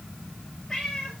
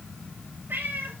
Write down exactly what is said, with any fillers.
(no speech)